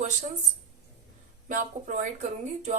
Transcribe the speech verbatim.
questions मैं आपको provide करूंगी जो